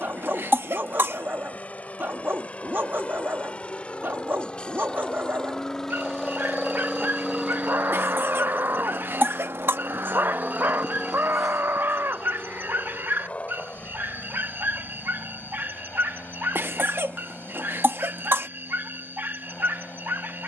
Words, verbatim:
(no speech)